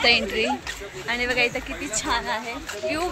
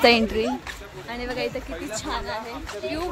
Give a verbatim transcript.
entry आणि बघा इथं किती छान आहे व्ह्यू